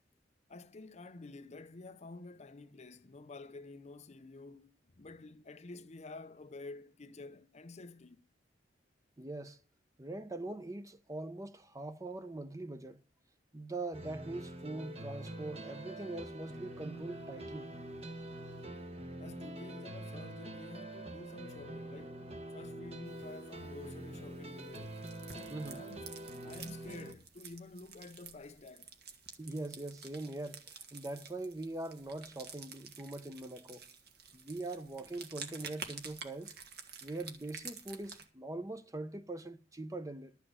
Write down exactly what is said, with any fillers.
I still can't believe that we have found a tiny place, no balcony, no sea view, but l- at least we have a bed, kitchen, and safety. Yes, rent alone eats almost half our monthly budget. The that means food, transport, everything else must be controlled tightly. As today is our first day, we have to do some shopping. Like first, we will try some grocery shopping today, and I Mhm. am I am scared to even look at the price tag. Yes, yes, same here. That's why we are not shopping too too much in Monaco. We are walking twenty minutes into France, where basic food is almost thirty percent cheaper than it.